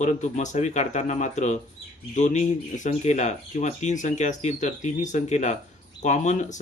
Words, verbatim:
परंतु मसावी काढताना मात्र दोन्ही संख्येला किंवा तीन संख्या असतील तर तिन्ही संख्येला कॉमन